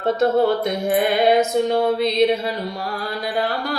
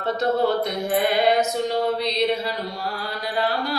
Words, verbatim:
प्राप्त होत है, सुनो वीर हनुमान रामा